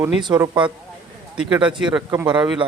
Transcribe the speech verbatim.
दोन्ही स्वरूपात तिकिटाची रक्कम भरावी लागते.